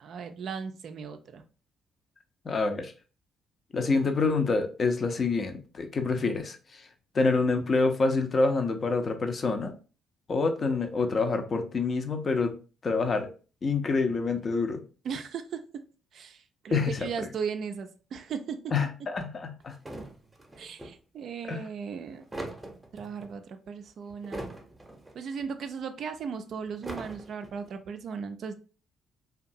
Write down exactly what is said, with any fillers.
A ver, lánceme otra. A ver, la siguiente pregunta es la siguiente. ¿Qué prefieres? ¿Tener un empleo fácil trabajando para otra persona o, ten- o trabajar por ti mismo, pero trabajar increíblemente duro? Creo que yo Esa ya pregunta. estoy en esas. Eh, trabajar para otra persona. Pues yo siento que eso es lo que hacemos todos los humanos, trabajar para otra persona. Entonces,